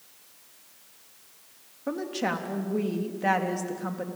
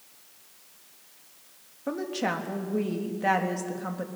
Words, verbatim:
From the chapel, we, that is, the company,